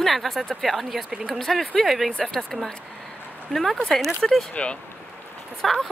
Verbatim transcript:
Einfach, als ob wir auch nicht aus Berlin kommen. Das haben wir früher übrigens öfters gemacht. Ne, Markus, erinnerst du dich? Ja. Das war auch